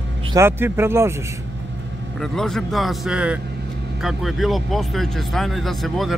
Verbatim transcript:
Šta ti predložiš? Predložim da se, kako je bilo postojeće stanje, da se vode